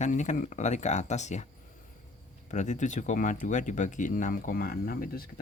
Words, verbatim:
kan ini kan lari ke atas ya, berarti tujuh koma dua dibagi enam koma enam itu sekitar